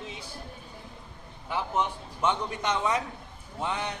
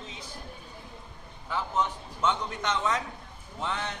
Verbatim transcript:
Twist. Tapos, bago bitawan, one,